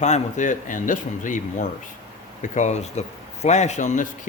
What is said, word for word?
fine with it, and this one's even worse because the flash on this